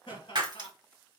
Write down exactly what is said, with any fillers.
(no speech)